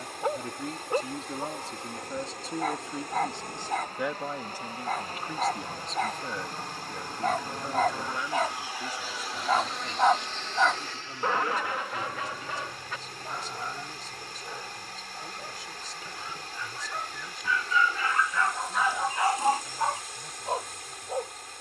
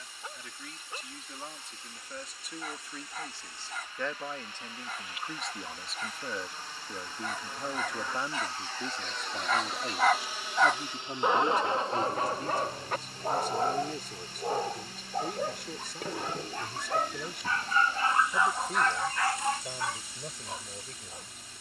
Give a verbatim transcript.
had agreed to use the lances in the first two or three pieces, thereby intending to increase the honours conferred. He had been compelled to abandon his business by old age, had he become greater over its details, miscellaneous or extravagant, or even short-sighted in his speculations. Public fever found nothing more ignorant